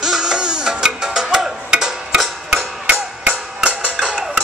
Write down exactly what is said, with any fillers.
(no speech)